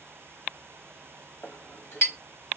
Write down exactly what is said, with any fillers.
(no speech)